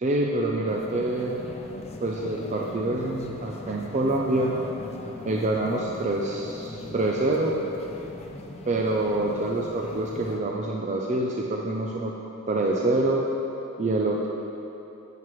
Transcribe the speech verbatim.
Sí, pero mira que pues el partido en- acá en Colombia eh, ganamos tres tres cero, pero ya los partidos que jugamos en Brasil sí perdimos uno tres cero y el otro